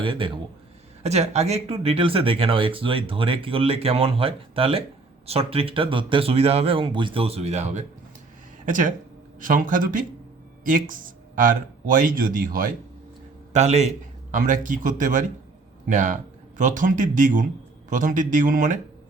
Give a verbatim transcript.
আগে দেখাবো। আচ্ছা, আগে একটু ডিটেলসে দেখে নাও এক্স ওয়াই ধরে কী করলে কেমন হয়, তাহলে শর্ট ট্রিকটা ধরতে সুবিধা হবে এবং বুঝতেও সুবিধা হবে। আচ্ছা, সংখ্যা দুটি এক্স আর ওয়াই যদি হয় তাহলে আমরা কি করতে পারি না, প্রথমটির দ্বিগুণ, প্রথমটির দ্বিগুণ মানে